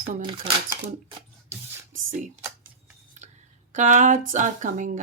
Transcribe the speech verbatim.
coming cards could see. Cards are coming